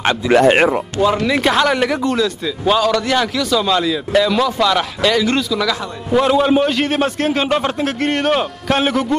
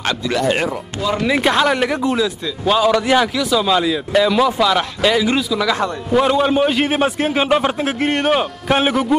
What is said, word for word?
عبد الله عرة ورنينك حلا اللي جولسته وأرضيها كيس سومالية مو فرح إنجليز كنا جحظي ورول موجي دي مسكين كان رافرتنك جريدو كان لك